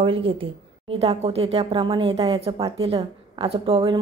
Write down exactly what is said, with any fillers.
Towel घेते. मी दाखवते त्याप्रमाणे दायाचं पातेलं आज टॉवेल